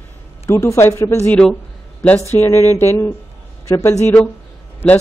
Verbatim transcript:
two two five triple zero plus three hundred ten triple zero